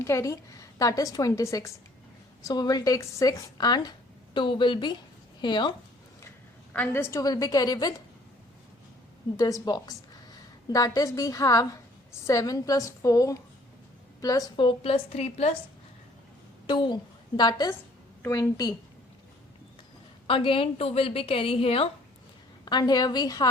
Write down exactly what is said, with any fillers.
carry, that is twenty-six. So we will take six and two will be here, and this two will be carried with this box. That is, we have seven plus four plus four plus three plus two, that is twenty. Again two will be carried here, and here we have